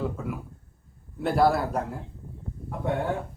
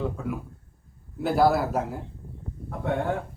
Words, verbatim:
பண்ணும் இந்த ஜாதகம் தாங்க. அப்போ